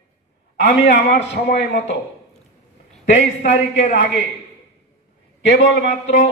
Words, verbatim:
আমি আমার সময় মতো তেইশ তারিখের আগে কেবলমাত্র